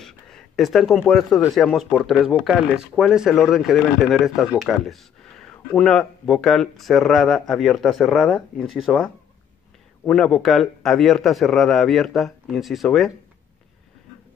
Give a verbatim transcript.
Están compuestos, decíamos, por tres vocales. ¿Cuál es el orden que deben tener estas vocales? Una vocal cerrada, abierta, cerrada, inciso A. Una vocal abierta, cerrada, abierta, inciso B.